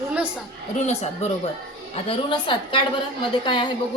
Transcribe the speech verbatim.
ऋण सात ऋण सात बरोबर. आता ऋण सात काढ बरं, मध्ये काय आहे बघू.